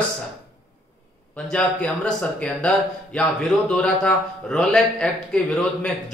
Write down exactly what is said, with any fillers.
पंजाब के अमृतसर के अंदर यह विरोध हो रहा था। रॉलेट एक्ट के विरोध में